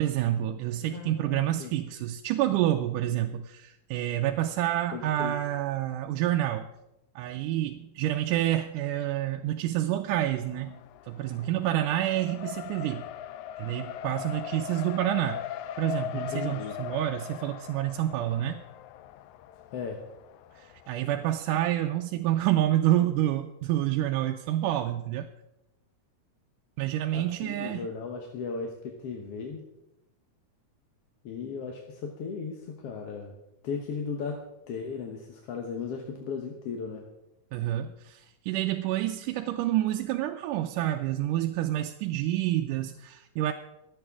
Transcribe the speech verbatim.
exemplo, eu sei que tem programas Sim. fixos, tipo a Globo, por exemplo, é, vai passar a, o jornal. Aí, geralmente é, é notícias locais, né? Então, por exemplo, aqui no Paraná é R P C T V. Ele passa notícias do Paraná. Por exemplo, não sei onde você mora, você falou que você mora em São Paulo, né? É. Aí vai passar, eu não sei qual é o nome do, do, do jornal aí de São Paulo, entendeu? Mas geralmente é... O jornal, acho que é o S P T V. E eu acho que só tem isso, cara. Tem aquele do Datena, desses caras aí, mas acho que é pro Brasil inteiro, né? Uhum. E daí depois fica tocando música normal, sabe? As músicas mais pedidas. Eu